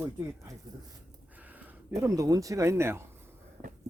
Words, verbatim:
이쪽에 다 있거든. 여러분도 운치가 있네요.